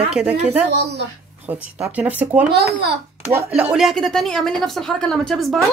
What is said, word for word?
كده كده والله. خدي تعبتي نفسك والله والله و... لا قوليها كده تاني، اعملي نفس الحركه اللي عملتيها بصباعك.